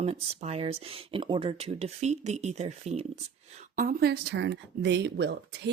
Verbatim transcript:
spires in order to defeat the Aether Fiends. On player's turn, they will take